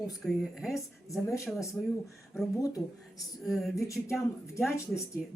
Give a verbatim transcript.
Каховської ГЕС завершила свою роботу з відчуттям вдячності